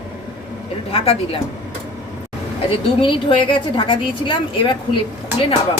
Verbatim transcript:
একটু ঢাকা দিলাম। আচ্ছা দু মিনিট হয়ে গেছে ঢাকা দিয়েছিলাম, এবার খুলে খুলে নামাবো।